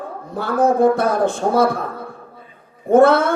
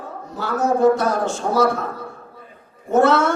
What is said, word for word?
মানবতার সমাধান। কোরআন